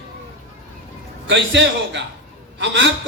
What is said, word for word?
कैसे होगा? हम आपको